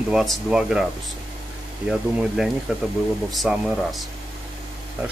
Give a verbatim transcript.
двадцать два градуса. Я думаю, для них это было бы в самый раз.